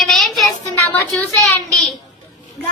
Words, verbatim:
మేమేం చేస్తున్నామో చూసేయండి.